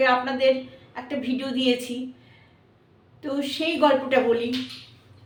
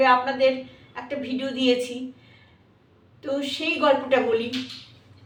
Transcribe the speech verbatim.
আপনাদের একটা ভিডিও দিয়েছি, তো সেই গল্পটা বলি।